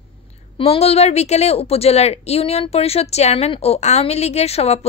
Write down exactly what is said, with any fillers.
মঙ্গলবার বিকেলে উপজেলার ইউনিয়ন পরিষদ চেয়ারম্যান ও আওয়ামী লীগের সভাপতি